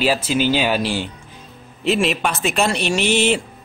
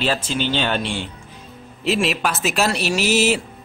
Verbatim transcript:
Lihat sininya ya nih. Ini pastikan ini